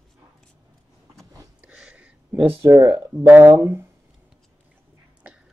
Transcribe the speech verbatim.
Mister Bum